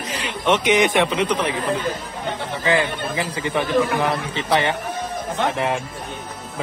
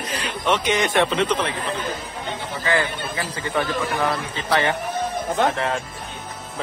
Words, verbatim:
Oke, saya penutup lagi penutup. Oke, mungkin segitu aja perkenalan kita ya. Apa? Ada